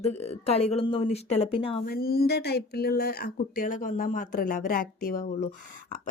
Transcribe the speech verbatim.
ഇത് കളികളൊന്നും അവന് ഇഷ്ടമല്ല. പിന്നെ അവൻ്റെ ടൈപ്പിലുള്ള ആ കുട്ടികളൊക്കെ വന്നാൽ മാത്രമല്ല അവർ ആക്റ്റീവ് ആവുള്ളൂ. അപ്പം